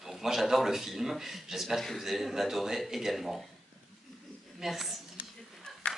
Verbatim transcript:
Donc moi j'adore le film, j'espère que vous allez l'adorer également. Merci.